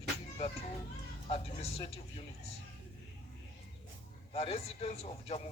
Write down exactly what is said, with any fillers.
between the two administrative units. The residents of Jamhuri